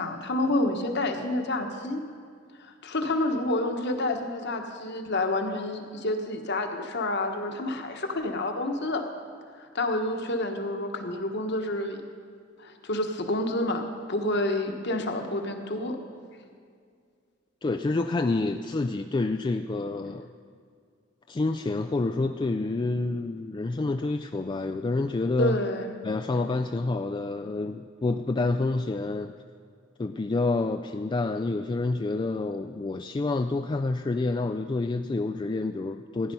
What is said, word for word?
啊，他们会有一些带薪的假期，就是他们如果用这些带薪的假期来完成一一些自己家里的事儿啊，就是他们还是可以拿到工资的。但唯独缺点就是说，肯定是工资是就是死工资嘛，不会变少，不会变多。对，其实就看你自己对于这个金钱，或者说对于人生的追求吧。有的人觉得，哎呀，上个班挺好的，不不担风险，就比较平淡。有些人觉得，我希望多看看世界，那我就做一些自由职业，比如多。